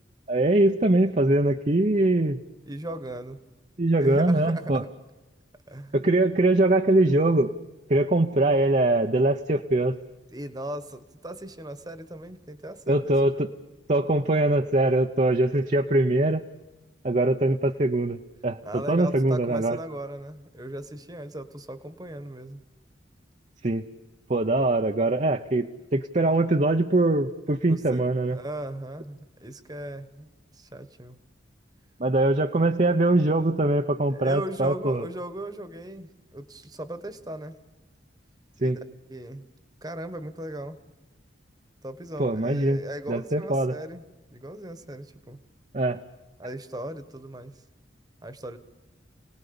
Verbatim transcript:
Aí é isso também, fazendo aqui E jogando. e, e jogando, né? Pô, eu queria, eu queria jogar aquele jogo, queria comprar ele, é The Last of Us. E nossa, tu tá assistindo a série também? Tem até a série Eu desse tô, tô, jogo. tô acompanhando a série, eu tô, já assisti a primeira, agora eu tô indo pra segunda. É, Ah, tô só na legal, tu tá segunda, né, começando agora. agora, né? Eu já assisti antes, eu tô só acompanhando mesmo. Sim. Pô, da hora. Agora, é, que tem que esperar um episódio por, por fim de Você. semana, né? Aham, isso que é chatinho. Mas daí eu já comecei a ver o jogo também pra comprar Eu e tal, jogo, o pô. jogo eu joguei eu- só pra testar, né? E Sim. daí, caramba, é muito legal. Topzão. Pô, imagina. É, é Deve igualzinho ser a foda. série. Igualzinho a série, tipo, É. a história e tudo mais. A história